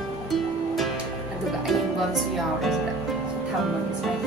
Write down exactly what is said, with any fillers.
ꯑꯗꯨꯒ ꯑꯌꯤꯡꯕ ꯑꯃꯁꯨ ꯌꯥꯎꯔꯦ ꯁꯤꯗ ꯊꯝꯃꯒꯦ ꯁ꯭ꯋꯥꯏꯗ